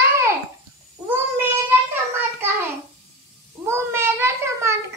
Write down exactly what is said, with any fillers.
वो मेरा सामान का है, वो मेरा सामान